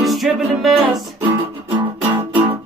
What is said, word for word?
This dribbling mess.